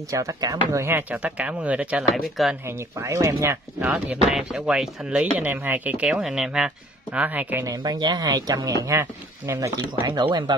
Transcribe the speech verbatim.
Chào tất cả mọi người ha, chào tất cả mọi người đã trở lại với kênh Hàng Nhật Vải của em nha. Đó thì hôm nay em sẽ quay thanh lý cho anh em hai cây kéo này anh em ha. Đó, hai cây này em bán giá hai trăm ngàn ha. Anh em là chuyển khoản đủ em bao